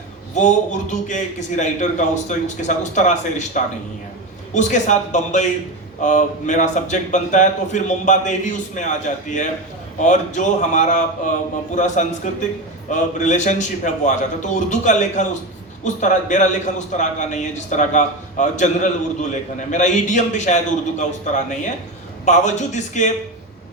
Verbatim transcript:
वो उर्दू के किसी राइटर का उस उसके साथ उस तरह से रिश्ता नहीं है। उसके साथ बम्बई मेरा सब्जेक्ट बनता है, तो फिर मुंबा देवी उसमें आ जाती है, और जो हमारा आ, पूरा सांस्कृतिक रिलेशनशिप है वो आ जाता है। तो उर्दू का लेखन उस उस तरह, मेरा लेखन उस तरह का नहीं है जिस तरह का जनरल उर्दू लेखन है। मेरा ईडियम भी शायद उर्दू का उस तरह नहीं है। बावजूद इसके